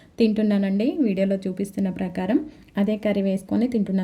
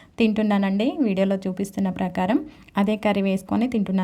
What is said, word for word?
తింటున్నానండి వీడియోలో చూపిస్తున్న ప్రకారం అదే కర్రీ వేసుకొని తింటున్నాను.